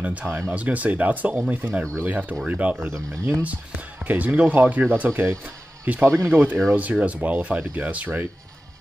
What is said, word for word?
in time. I was going to say, that's the only thing I really have to worry about are the minions. Okay, he's going to go Hog here. That's okay. He's probably going to go with arrows here as well, if I had to guess, right?